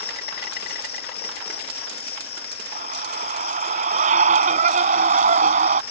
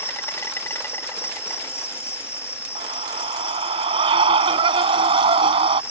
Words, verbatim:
(no speech)